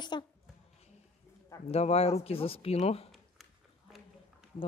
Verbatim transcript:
Давай руки за спину.